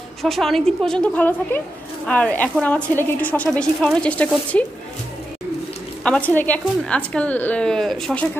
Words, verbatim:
শসা অনেকদিন পর্যন্ত ভালো থাকে। আর এখন আমার ছেলেকে একটু শসা বেশি খাওয়ানোর চেষ্টা করছি। আমার ছেলেকে এখন আজকাল শসা